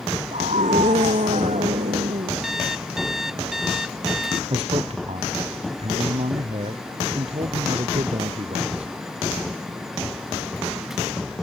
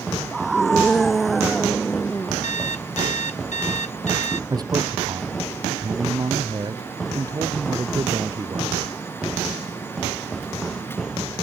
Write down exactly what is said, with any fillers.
I spoke to Tom, hit him on the head, and told him what a good dog he was.